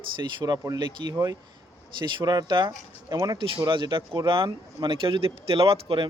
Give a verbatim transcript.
সেই সূরা পড়লে কি হয়, সেই সূরাটা এমন একটি সূরা যেটা কোরআন মানে কেউ যদি তেলাওয়াত করে